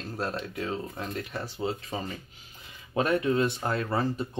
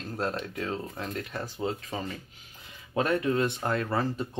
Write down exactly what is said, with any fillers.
that I do, and it has worked for me. What I do is I run the